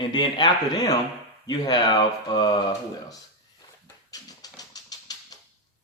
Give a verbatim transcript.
And then after them, you have, uh, who else?